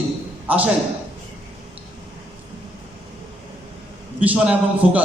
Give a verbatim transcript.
আসেন, ভীষণ এবং ফোকাস